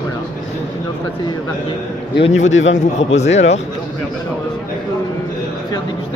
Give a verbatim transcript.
Voilà, une offre assez variée. Et au niveau des vins que vous proposez alors? On peut faire déguster